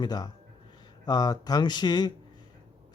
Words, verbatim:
입니다. 아, 당시